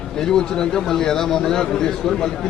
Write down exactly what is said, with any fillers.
తెలివి వచ్చినాక మళ్ళీ యథామామూలుగా తీసుకొని మళ్ళీ